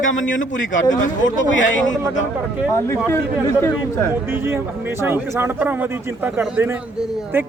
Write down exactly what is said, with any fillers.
ਮੰਨੀ ਉਹਨੂੰ ਪੂਰੀ ਕਰ ਦਿਓ ਬਸ, ਹੋਰ ਤਾਂ ਕੋਈ ਹੈ ਹੀ ਨਹੀਂ। ਪਾਰਟੀ ਦੇ ਅੰਦਰ ਵੀ ਮੋਦੀ ਜੀ ਹਮੇਸ਼ਾ ਹੀ ਕਿਸਾਨ ਭਰਾਵਾਂ ਦੀ ਚਿੰਤਾ ਕਰਦੇ ਨੇ ਤੇ